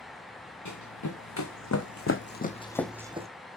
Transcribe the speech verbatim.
(no speech)